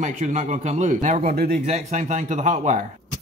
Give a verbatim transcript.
Make sure they're not going to come loose. Now we're going to do the exact same thing to the hot wire.